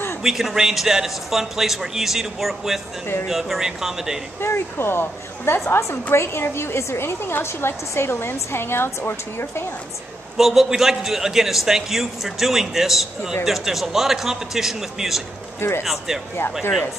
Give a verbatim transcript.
We can arrange that. It's a fun place. We're easy to work with and very, uh, cool. very accommodating. Very cool. Well, that's awesome. Great interview. Is there anything else you'd like to say to Lynn's Hangouts or to your fans? Well, what we'd like to do, again, is thank you for doing this. Uh, there's, there's a lot of competition with music there is. out there yeah, right there now. is.